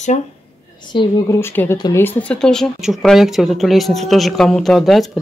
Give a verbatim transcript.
Все, все его игрушки. Вот эту лестницу тоже. Хочу в проекте вот эту лестницу тоже кому-то отдать.